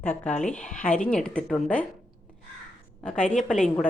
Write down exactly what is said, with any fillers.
തക്കാളി അരിഞ്ഞെടുത്തിട്ടുണ്ട്. കരിയേപ്പിലയും കൂടെ